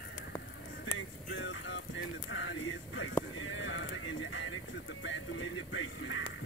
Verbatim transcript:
Things build up in the tiniest places. Yeah. In your attic to the bathroom in your basement.